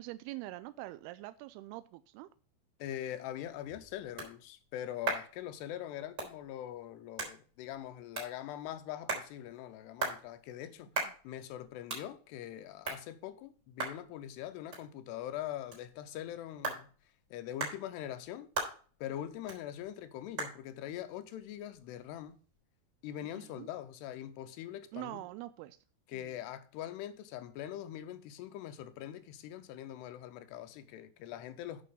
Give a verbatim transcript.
Centrino no era, ¿no? Para las laptops o notebooks, ¿no? Eh, había, había Celerons, pero es que los Celeron eran como lo, lo, digamos, la gama más baja posible, ¿no? La gama de entrada, que de hecho me sorprendió que hace poco vi una publicidad de una computadora de esta Celeron eh, de última generación, pero última generación entre comillas, porque traía ocho gigas de RAM y venían soldados, o sea, imposible expandir. No, no pues. Que actualmente, o sea, en pleno dos mil veinticinco me sorprende que sigan saliendo modelos al mercado así, que, que la gente los